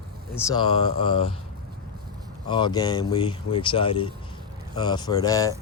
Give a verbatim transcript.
it's all uh, all game. We we excited uh, for that.